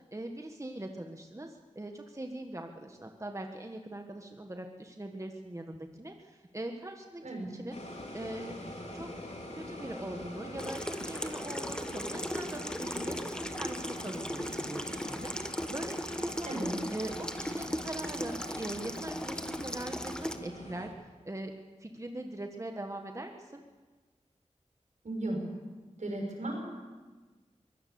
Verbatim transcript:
Eee, birisiyle tanıştınız. Eee, çok sevdiğin bir arkadaşın, hatta belki en yakın arkadaşın olarak düşünebilirsin yanındakini. Eee, karşındaki Evet. kişinin, eee, çok kötü biri olduğunu ya da kötü biri olduğunu savunuyor. Sen de o kişinin iyi kendisini savunuyorsun diyelim şimdi. Böyle bir durumda, Evet. eee, o kişinin kararı, eee, yakın arkadaşının kararını nasıl etkiler? Eee, fikrinde diretmeye devam eder misin? Yok, diretmem.